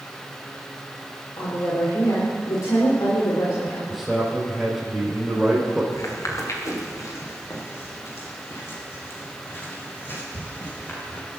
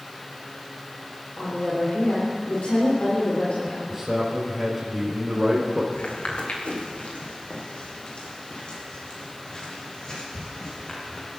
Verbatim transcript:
On the other hand, Lieutenant Levy the sapling had to be in the right place.